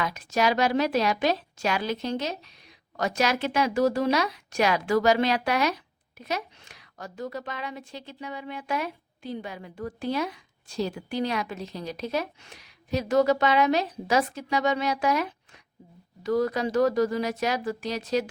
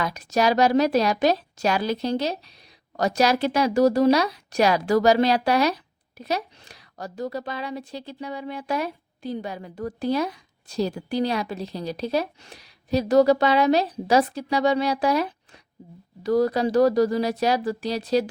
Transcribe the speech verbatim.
आठ, चार बार में तो यहाँ पे चार लिखेंगे। और चार कितना, दो दूना चार, दो बार में आता है, ठीक है। और दो का पहाड़ा में छः कितना बार में आता है, तीन बार में, दो तियाँ छः, तो तीन यहाँ पे लिखेंगे, ठीक है। फिर दो का पहाड़ा में दस कितना बार में आता है, दो कम दो, दो दूना चार, दो तियाँ छः,